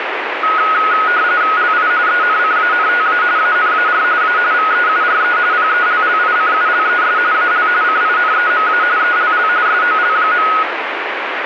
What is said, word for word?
(no speech)